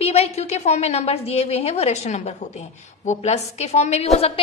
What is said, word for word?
P by Q के form में numbers दिए हुए हैं वो रेशनल नंबर होते हैं, वो प्लस के फॉर्म में भी हो सकते हैं